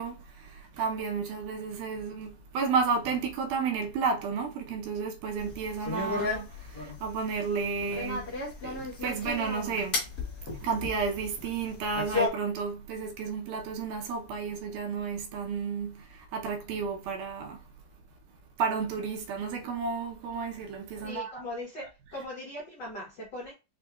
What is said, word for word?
También muchas veces es pues más auténtico también el plato, ¿no? Porque entonces después empiezan a, a ponerle, pues bueno, no sé, cantidades distintas, de pronto pues es que es un plato, es una sopa y eso ya no es tan atractivo para, para un turista, no sé cómo, cómo decirlo, empiezan sí, a... como dice, como diría mi mamá, se pone